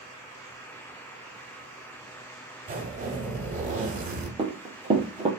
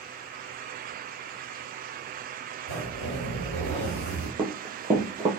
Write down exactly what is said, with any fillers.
(no speech)